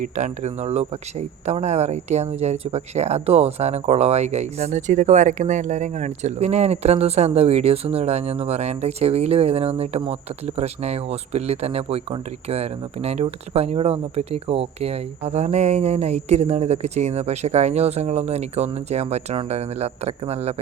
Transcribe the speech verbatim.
കിട്ടാണ്ടിരുന്നുള്ളൂ. പക്ഷേ ഇത്തവണ വെറൈറ്റി ആണെന്ന് വിചാരിച്ചു, പക്ഷേ അതും അവസാനം കുളവായി ഗൈസ്. എന്താണെന്ന് വെച്ചാൽ ഇതൊക്കെ വരയ്ക്കുന്ന എല്ലാവരെയും കാണിച്ചല്ലോ. പിന്നെ ഞാൻ ഇത്രയും ദിവസം എന്താ വീഡിയോസ് ഒന്നും ഇടാഞ്ഞെന്ന് പറയാം. എൻ്റെ ചെവിയിൽ വേദന വന്നിട്ട് മൊത്തത്തിൽ പ്രശ്നമായി, ഹോസ്പിറ്റലിൽ തന്നെ പോയിക്കൊണ്ടിരിക്കുമായിരുന്നു. പിന്നെ അതിൻ്റെ കൂട്ടത്തിൽ പനി കൂടെ വന്നപ്പോഴത്തേക്ക് ഓക്കെ ആയി. സാധാരണയായി ഞാൻ നൈറ്റ് ഇരുന്നാണ് ഇതൊക്കെ ചെയ്യുന്നത്, പക്ഷേ കഴിഞ്ഞ ദിവസങ്ങളൊന്നും എനിക്കൊന്നും ചെയ്യാൻ പറ്റണുണ്ടായിരുന്നില്ല, അത്രയ്ക്ക് നല്ല